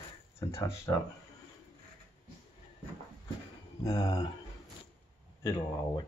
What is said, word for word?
and touched up. Uh, it'll all look